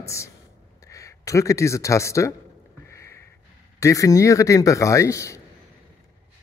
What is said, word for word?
Drücke diese Taste, definiere den Bereich,